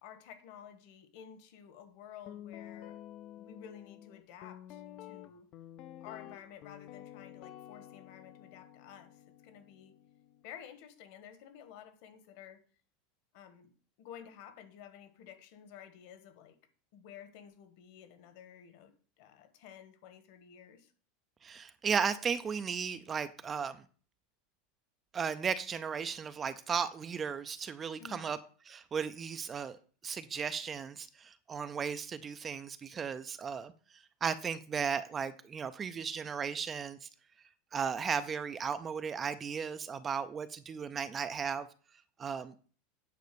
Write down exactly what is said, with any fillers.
our technology into a world where we really need to adapt to our environment rather than trying to like force the environment to adapt to us. It's going to be very interesting, and there's going to be a lot of things that are um, going to happen. Do you have any predictions or ideas of like where things will be in another, you know, uh, ten, twenty, thirty years? Yeah, I think we need like um a next generation of like thought leaders to really come Mm-hmm. up with these uh suggestions on ways to do things because uh I think that like, you know, previous generations uh have very outmoded ideas about what to do and might not have um